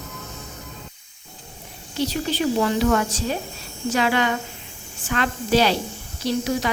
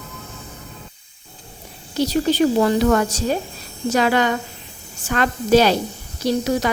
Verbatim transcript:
কিছু কিছু বন্ধু আছে যারা সাপ দেয় কিন্তু